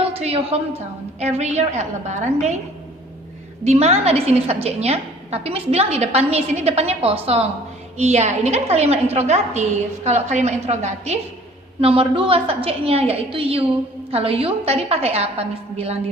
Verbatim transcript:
to your hometown every year at Lebaran Day? Di mana di sini subjeknya? Tapi Miss bilang di depan Miss, ini depannya kosong. Iya, ini kan kalimat interrogatif. Kalau kalimat interrogatif, nomor dua subjeknya yaitu you. Kalau you tadi pakai apa? Miss bilang di